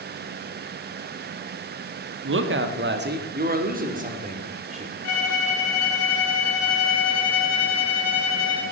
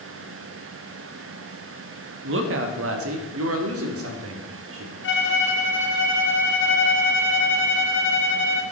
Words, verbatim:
Look out, Blatty, you are losing something.